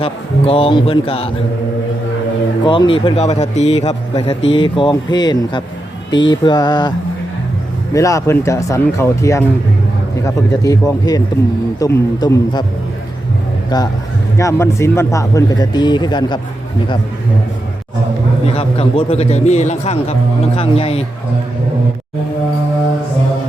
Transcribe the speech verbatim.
ครับกองเพื่อนกะกองนี้เพื่อนกะไปทตีครับไปทตีกองเพลนครับตีเพื่อเวลาเพื่อนจะสันเข่าเทียงนี่ครับเพื่อนจะตีกองเพลนตุ่มตุ่มตุ่มครับกะย่ามวันศีลวันพระเพื่อนก็จะตีขึ้นกันครับนี่ครับนี่ครับข้างบนเพื่อนก็จะมีลังข้างครับลังข้างใหญ่